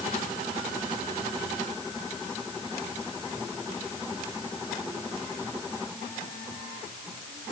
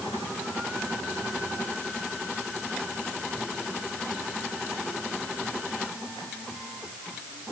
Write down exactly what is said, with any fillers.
(no speech)